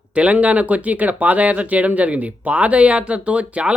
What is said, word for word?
తెలంగాణకు వచ్చి ఇక్కడ పాదయాత్ర చేయడం జరిగింది. పాదయాత్రతో చాలా